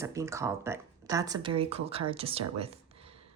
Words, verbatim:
up being called, but that's a very cool card to start with.